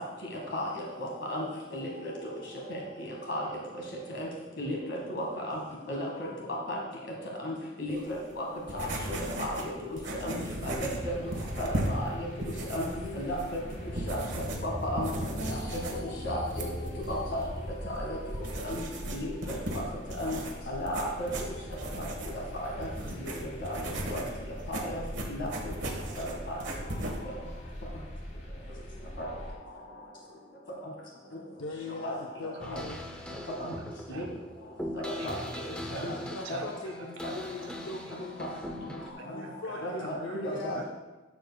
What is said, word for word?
Tia Kaya Waka, a little to Shapendia Kaya Washata, a little Waka, a lapra to Apatiatan, a little Wakata, Kaya Tusan, a little Kaya Tusan, a lapra to Shaka Waka, a Shaki to Apataya Tusan, a little Wakatan, a lapra to Shapatia Fire, a little Daya Fire, lapra to Shaka.